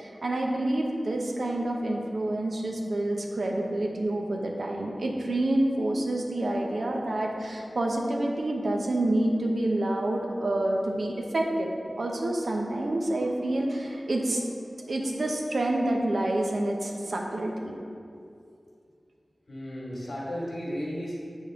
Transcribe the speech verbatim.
And I believe this kind of influence just builds credibility over the time. It reinforces the idea that positivity doesn't need to be loud uh, to be effective. Also, sometimes I feel it's it's the strength that lies in its subtlety. Hmm, subtlety really